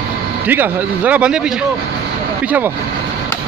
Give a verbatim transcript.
ठीक है, जरा बंदे पीछे पीछे वो